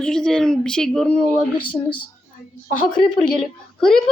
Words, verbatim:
Özür dilerim, bir şey görmüyor olabilirsiniz. Aha Creeper geliyor. Creeper